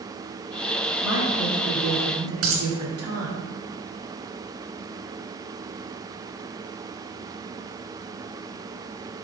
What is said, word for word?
My kids were different at a different time.